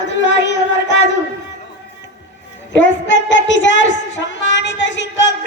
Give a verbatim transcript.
Respected teachers, সম্মানিত শিক্ষক